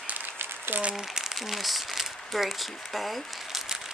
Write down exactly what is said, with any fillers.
Then in this very cute bag,